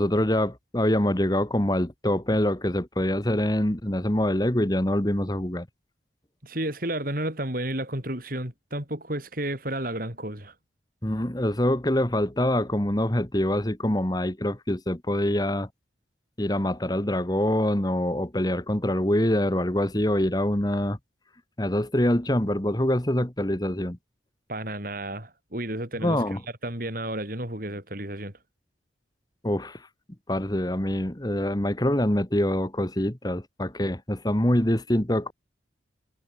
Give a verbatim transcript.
Nosotros ya habíamos llegado como al tope de lo que se podía hacer en, en ese modo de Lego y ya no volvimos a jugar. Sí, es que la verdad no era tan bueno y la construcción tampoco es que fuera la gran cosa. Mm, eso que le faltaba como un objetivo así como Minecraft que usted podía ir a matar al dragón o, o pelear contra el Wither o algo así o ir a una a esas Trial Chamber. ¿Vos jugaste esa actualización? Para nada. Uy, de eso tenemos que No, hablar también ahora. Yo no jugué esa actualización. uf, parce, a mí eh, en Minecraft le han metido cositas, ¿para qué? Está muy distinto